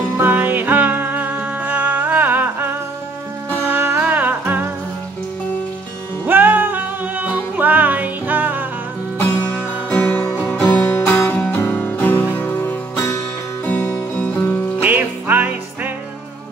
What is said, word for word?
my heart, whoa, my heart. If I stay